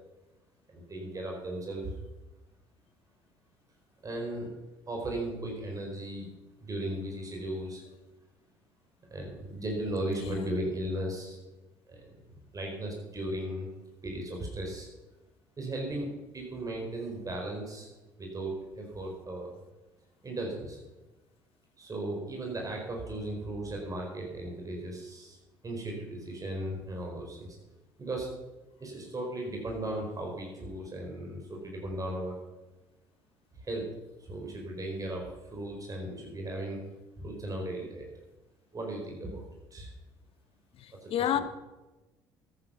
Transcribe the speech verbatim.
and taking care of themselves and offering quick energy during busy schedules and gentle nourishment during illness and lightness during periods of stress is helping people maintain balance without effort or indulgence. So even the act of choosing fruits at market encourages initiative decision and all those things because this is totally depend on how we choose and totally depend on our health. So we should be taking care of fruits and we should be having fruits in our daily diet. What do you think about it? What's your Yeah, perspective?